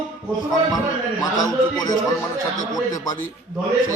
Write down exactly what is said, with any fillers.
সম্মান মাথা উঁচু করে সম্মানের সাথে করতে পারি।